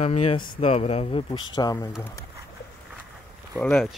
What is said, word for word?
Tam jest, dobra, wypuszczamy go. Poleci.